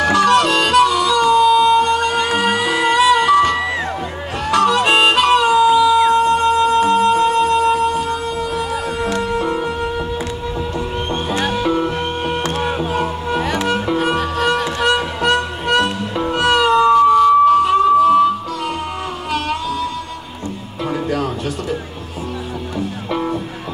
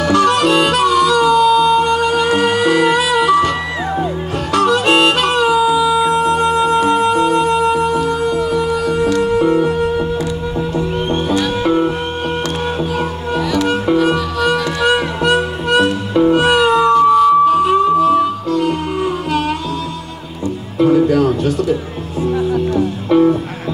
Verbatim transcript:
Just a bit.